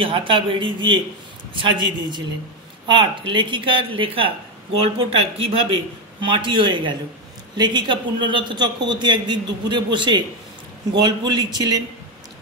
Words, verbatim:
হাতা বেড়ি দিয়ে সাজিয়ে দিয়েছিলেন। আট, লেখিকার লেখা গল্পটা কিভাবে মাটি হয়ে গেল। লেখিকা পূর্ণলতা চক্রবর্তী একদিন দুপুরে বসে গল্প লিখছিলেন।